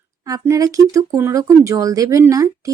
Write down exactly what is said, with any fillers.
আপনারা কিন্তু কোনো রকম জল দেবেন না। ঠিক